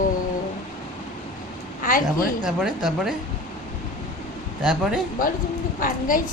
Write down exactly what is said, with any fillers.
আর তারপরে তারপরে তারপরে তারপরে বলো, তুমি তো গান গাইছো।